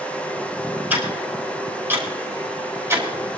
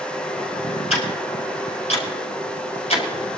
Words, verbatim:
(no speech)